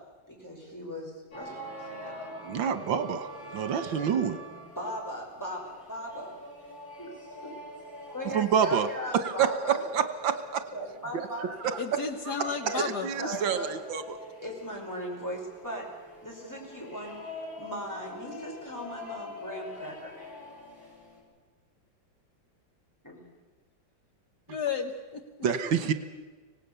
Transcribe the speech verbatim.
Because she was Russian. Not Baba. No, that's the new one. Baba, Baba, Baba. From Baba. It did sound like Baba. It did sound like Baba. It's my morning voice, but this is a cute one. My nieces call my mom Graham Cracker Man. Good.